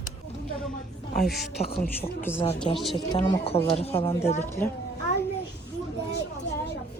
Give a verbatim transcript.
Ay şu takım çok güzel gerçekten ama kolları falan delikli.